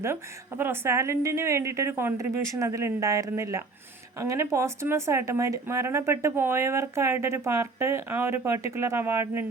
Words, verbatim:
അപ്പോൾ റൊസാലിൻഡിന് വേണ്ടിയിട്ടൊരു കോൺട്രിബ്യൂഷൻ അതിലുണ്ടായിരുന്നില്ല. അങ്ങനെ പോസ്റ്റ്മസ് ആയിട്ട് മരി മരണപ്പെട്ടു പോയവർക്കായിട്ടൊരു പാർട്ട് ആ ഒരു പെർട്ടിക്കുലർ അവാർഡിന്